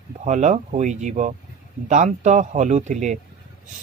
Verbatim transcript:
ଭଲ ହୋଇଯିବ। ଦାନ୍ତ ହଲୁଥିଲେ